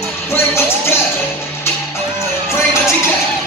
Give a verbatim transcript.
Bring what you got. Bring what you got.